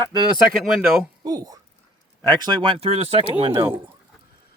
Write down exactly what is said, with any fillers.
The second window. Ooh. Actually, it went through the second Ooh. window.